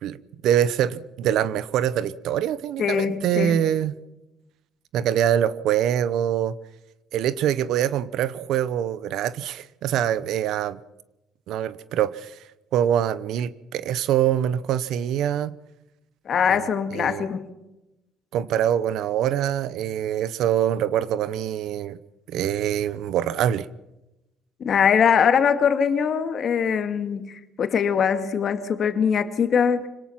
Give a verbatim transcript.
Debe ser de las mejores de la historia, Sí, sí. técnicamente. La calidad de los juegos, el hecho de que podía comprar juegos gratis, o sea, eh, a- no gratis, pero juegos a mil pesos me los conseguía. Ah, eso es un Y clásico. comparado con ahora, eh, eso es un recuerdo para mí eh, imborrable. Nada, ahora, ahora me acordé yo, eh, pues yo igual, igual súper niña chica,